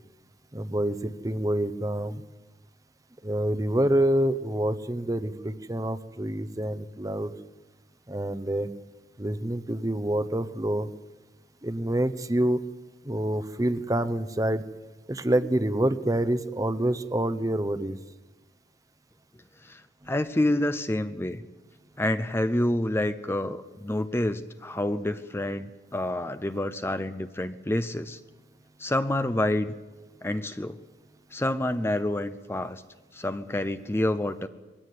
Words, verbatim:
uh, by sitting by a calm uh, river, uh, watching the reflection of trees and clouds, and uh, listening to the water flow. It makes you uh, feel calm inside. It's like the river carries always all your worries. I feel the same way. And have you like uh, noticed how different uh, rivers are in different places? Some are wide and slow. Some are narrow and fast. Some carry clear water.